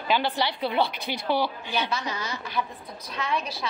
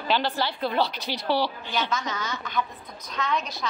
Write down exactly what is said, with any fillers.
Wir haben das live gevloggt, wie du. Javanna hat es total geschafft,